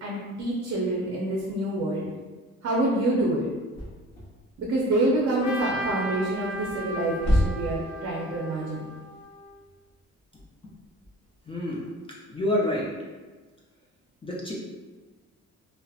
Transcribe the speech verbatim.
and teach children in this new world, how would you do it? Because they become the fo- foundation of the civilization we are trying to imagine. Hmm, you are right. The chi-